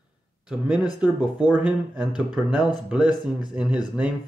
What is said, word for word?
to minister before him and to pronounce blessings in his name